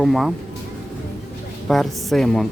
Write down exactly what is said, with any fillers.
Персимон.